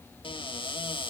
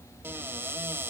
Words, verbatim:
(no speech)